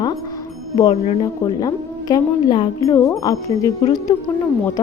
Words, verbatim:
বর্ণনা করলাম। কেমন লাগলো আপনাদের গুরুত্বপূর্ণ মতামত